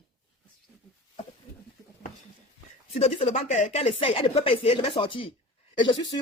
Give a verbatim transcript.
Sidonie, c'est le banque qu'elle essaye. Elle ne peut pas essayer, je vais sortir. Et je suis sûre